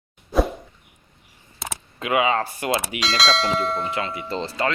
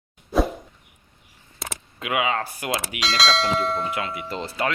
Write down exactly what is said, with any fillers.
กราบสวัสดีนะครับผมอยู่กับผมช่องติโต้สตอรี่